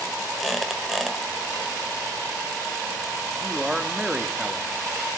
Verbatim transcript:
You are a merry fellow.